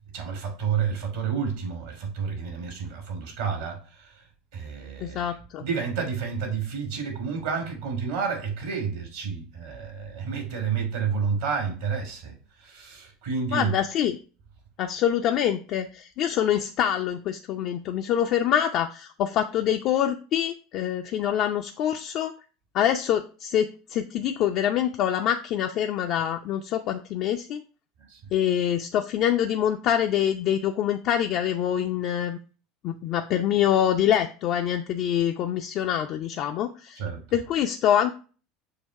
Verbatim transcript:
diciamo il fattore, il fattore ultimo, è il fattore che viene messo in, a fondo scala, eh, esatto. diventa, diventa difficile comunque anche continuare e crederci, eh, e mettere, mettere volontà e interesse. Quindi... Guarda, sì, assolutamente. Io sono in stallo in questo momento, mi sono fermata, ho fatto dei corpi eh, fino all'anno scorso. Adesso se, se ti dico veramente ho la macchina ferma da non so quanti mesi e sto finendo di montare dei, dei documentari che avevo in, ma per mio diletto, eh, niente di commissionato, diciamo. Certo. Per cui sto anche